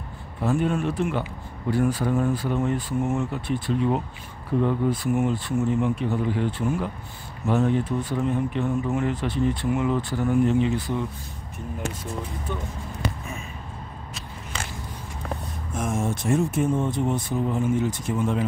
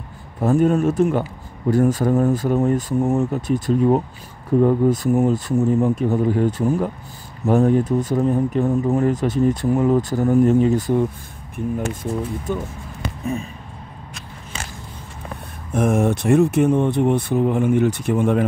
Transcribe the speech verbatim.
반대는 어떤가? 우리는 사랑하는 사람의 성공을 같이 즐기고 그가 그 성공을 충분히 만끽하도록 해주는가? 만약에 두 사람이 함께하는 동안에 자신이 정말로 잘하는 영역에서 빛날 수 있도록 어, 자유롭게 놓아주고 서로가 하는 일을 지켜본다면